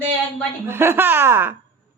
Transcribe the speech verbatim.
এক বাটি